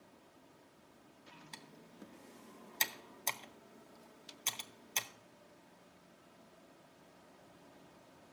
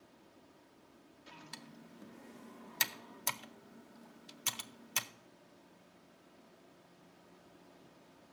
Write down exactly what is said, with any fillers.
(no speech)